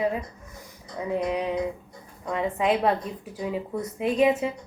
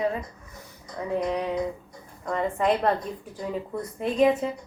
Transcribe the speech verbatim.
હવે અને અમારા સાહેબા ગિફ્ટ જોઈને ખુશ થઈ ગયા છે